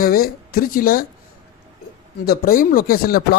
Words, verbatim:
ஆகவே திருச்சியில் இந்த ப்ரைம் லொக்கேஷனில் பிளாட்